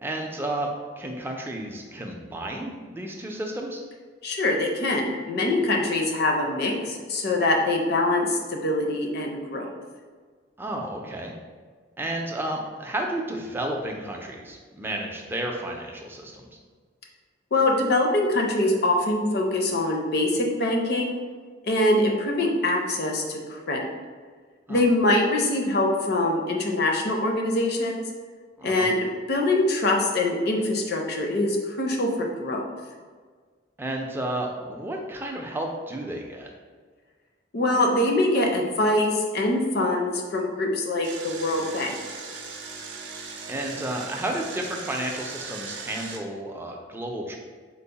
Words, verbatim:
And uh, can countries combine these two systems? Sure, they can. Many countries have a mix so that they balance stability and growth. Oh, okay. And uh, how do developing countries manage their financial systems? Well, developing countries often focus on basic banking and improving access to credit. They Uh, might receive help from international organizations, uh-huh. and building trust and infrastructure is crucial for growth. And uh, what kind of help do they get? Well, they may get advice and funds from groups like the World Bank. And uh, how do different financial systems handle uh, global